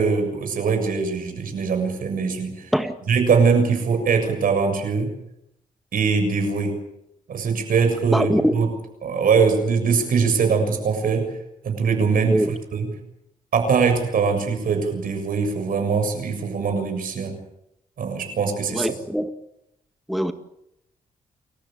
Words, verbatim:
Euh, C'est vrai que j'ai- j'ai- je n'ai jamais fait, mais je suis- je dirais quand même qu'il faut être talentueux et dévoué. Parce que tu peux être, euh, tout- ouais, de, de ce que je sais dans tout ce qu'on fait, dans tous les domaines, il faut être, à part être talentueux, il faut être dévoué, il faut vraiment, se- il faut vraiment donner du sien. Euh, je pense que c'est ça. Oui, oui, oui.